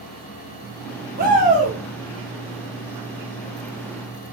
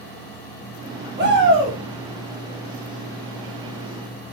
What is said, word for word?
(no speech)